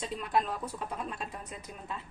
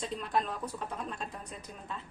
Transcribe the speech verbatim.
bisa dimakan loh, aku suka banget makan daun seledri mentah.